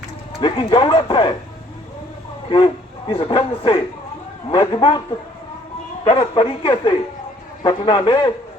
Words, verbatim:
लेकिन जरूरत है कि इस ढंग से मजबूत तरह तरीके से पटना में